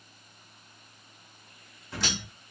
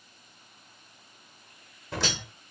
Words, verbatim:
(no speech)